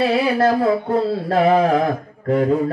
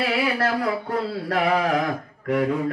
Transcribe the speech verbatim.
నముకున్నా కరుణ